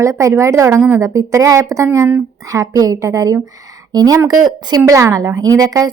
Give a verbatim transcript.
നമ്മൾ പരിപാടി തുടങ്ങുന്നത്. അപ്പോൾ ഇത്രയും ആയപ്പോൾ തന്നെ ഞാൻ ഹാപ്പി ആയിട്ടാ. കാര്യം ഇനി നമുക്ക് സിമ്പിളാണല്ലോ, ഇനി ഇതൊക്കെ